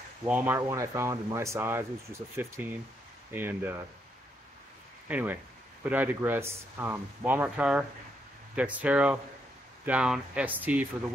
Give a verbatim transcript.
Walmart one I found in my size. It was just a fifteen. And uh, anyway, but I digress. Um, Walmart tire, Dextero, down, S T for the